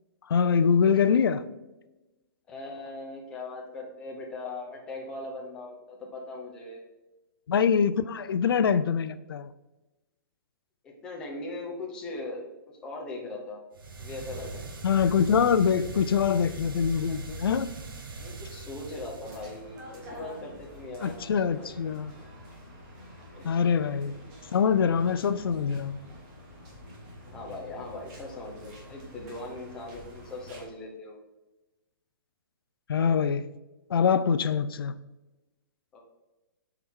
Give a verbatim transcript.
हाँ भाई, गूगल कर लिया। अ, क्या बात करते हैं बेटा। टेक वाला बंदा होता तो पता मुझे। भाई इतना इतना टाइम तो नहीं लगता है। इतना टाइम नहीं, मैं वो कुछ कुछ और देख रहा था, इसलिए ऐसा लग रहा है। हाँ, कुछ और देख कुछ और देख रहे थे गूगल पे, हाँ। नहीं, कुछ सोच रहा था भाई, कैसी बात करते तुम यार। अच्छा अच्छा। अरे भाई, समझ रहा हूँ, मैं सब समझ रहा हूँ। हाँ भाई, हाँ भाई, सब समझ रहे हो, एक विद्वान इंसान हो तो तुम सब समझ लेते हो। हाँ भाई, अब आप पूछो मुझसे।